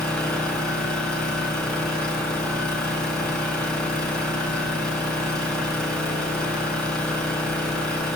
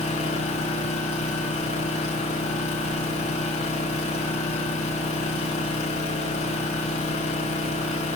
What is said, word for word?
(no speech)